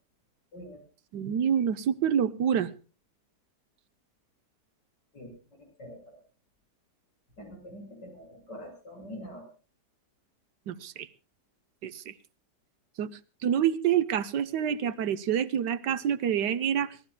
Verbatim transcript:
Sí, una súper locura. Sí, tiene que ser, pero ya no tienes que tener el corazón ni nada. No sé. Sí, sí. So, ¿tú no viste el caso ese de que apareció de que una casa y lo que veían era